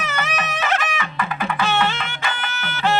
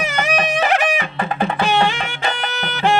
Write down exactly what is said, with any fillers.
(no speech)